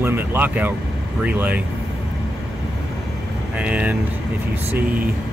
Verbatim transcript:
limit lockout relay. And if you see